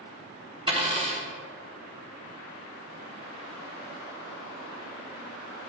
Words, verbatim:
(no speech)